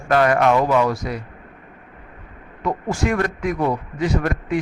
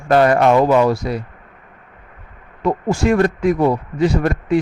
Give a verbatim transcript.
है आओ भाव से, तो उसी वृत्ति को, जिस वृत्ति